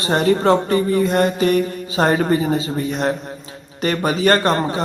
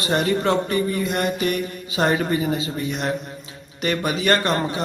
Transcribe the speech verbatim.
ਸ਼ਹਿਰੀ ਪ੍ਰਾਪਰਟੀ ਵੀ ਹੈ ਤੇ ਸਾਈਡ ਬਿਜ਼ਨਸ ਵੀ ਹੈ ਤੇ ਵਧੀਆ ਕੰਮ ਕਰ